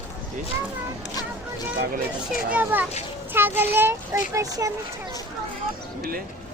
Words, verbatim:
ছাগলের ওই পাশে আমি